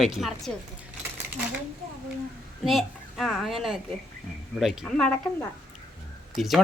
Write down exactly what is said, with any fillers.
തിരിച്ചു